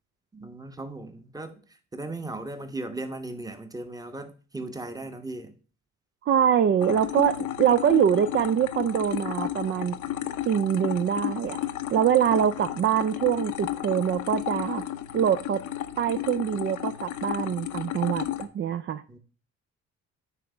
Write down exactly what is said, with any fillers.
อ๋อครับผมก็จะได้ไม่เหงาด้วยบางทีแบบเรียนมาเหนื่อยๆมาเจอแมวก็ฮีลใจได้นะพี่ใช่แล้วก็เราก็อยู่ด้วยกันที่คอนโดมาประมาณปีหนึ่งได้อะแล้วเวลาเรากลับบ้านช่วงปิดเทอมเราก็จะโหลดเขาใต้เครื่องบินแล้วก็กลับบ้านต่างจังหวัดแบบเนี้ยค่ะ